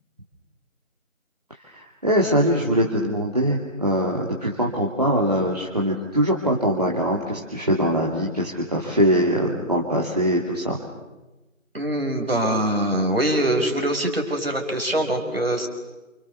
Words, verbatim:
Eh salut, je voulais te demander, euh, depuis le temps qu'on parle, euh, je connais toujours pas ton background, qu'est-ce que tu fais dans la vie, qu'est-ce que tu as fait euh, dans le passé et tout ça. Hmm, bah oui, euh, je voulais aussi te poser la question. Donc, euh,